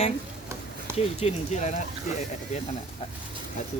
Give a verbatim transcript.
ชื่อชื่อหนึ่งชื่ออะไรนะที่ไอเอสนั่นแหละ